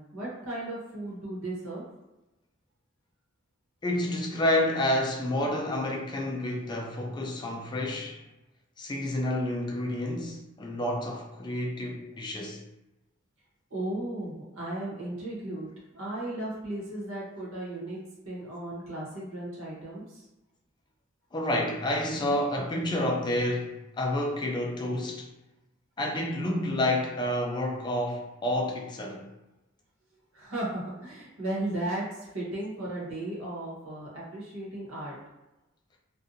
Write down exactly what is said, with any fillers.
What kind of food do they serve? It's described as modern American with a focus on fresh, seasonal ingredients, lots of creative dishes. Oh, I am intrigued. I love places that put a unique spin on classic brunch items. Alright, I saw a picture of their avocado toast and it looked like a work of art itself. Well, that's fitting for a day of uh, appreciating art.